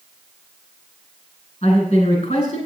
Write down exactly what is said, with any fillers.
I have been requested